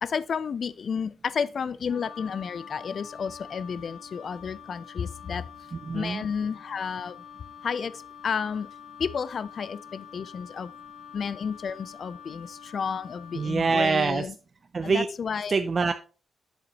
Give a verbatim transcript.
aside from being aside from in Latin America, it is also evident to other countries that Mhm. men have high ex um people have high expectations of men in terms of being strong, of being brave. Yes, And that's the why stigma.